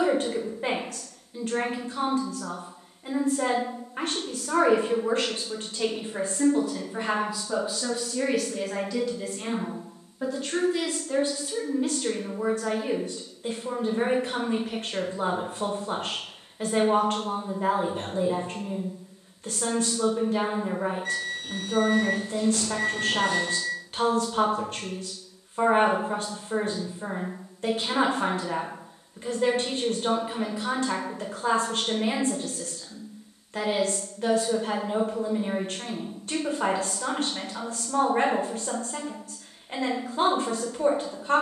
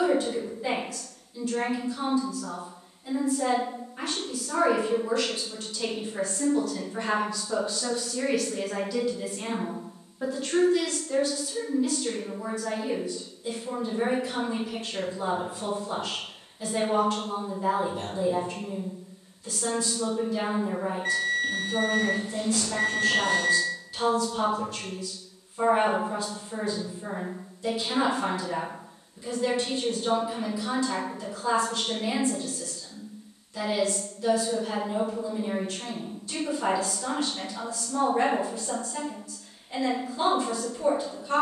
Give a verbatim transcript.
Sawyer took it with thanks, and drank and calmed himself, and then said, "I should be sorry if your worships were to take me for a simpleton for having spoke so seriously as I did to this animal. But the truth is, there is a certain mystery in the words I used." They formed a very comely picture of love at full flush, as they walked along the valley that late afternoon, the sun sloping down on their right, and throwing her thin spectral shadows, tall as poplar trees, far out across the firs and fern. They cannot find it out, because their teachers don't come in contact with the class which demands such a system, that is, those who have had no preliminary training. Stupefied astonishment on the small rebel for some seconds, and then clung for support to the cock.